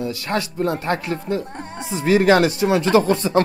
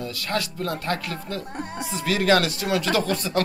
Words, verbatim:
Shasht bilan taklifni siz berganingizcha men juda xursandman.